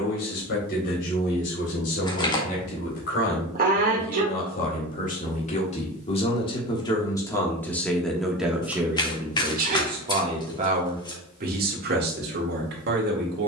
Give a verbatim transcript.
always suspected that Julius was in some way connected with the crime, but he had not thought him personally guilty. It was on the tip of Durham's tongue to say that no doubt Jerry had been placed as a spy at the Bower, but he suppressed this remark. Sorry that we